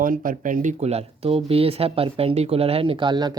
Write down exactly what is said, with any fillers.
on perpendicular, तो base है perpendicular है, निकालना